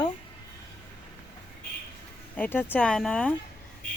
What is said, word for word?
এটা চায়না